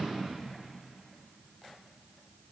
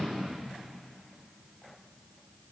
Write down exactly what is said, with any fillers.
(no speech)